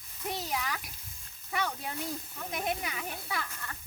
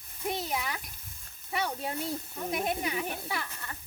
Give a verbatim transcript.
พี่อะเข้าเดียวนี่เขาจะเห็นหน้าเห็นตา